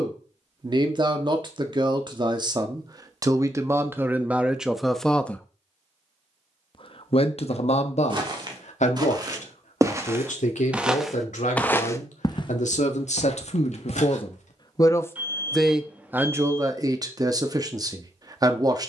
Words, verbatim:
Name thou not the girl to thy son, till we demand her in marriage of her father. Went to the hammam bath, and washed, after which they came forth and drank wine, and the servants set food before them, whereof they and Jola ate their sufficiency, and washed